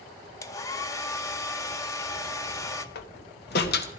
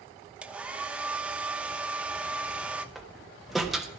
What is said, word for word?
(no speech)